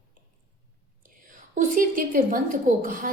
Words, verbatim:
उसी दिव्य मंत्र को कहा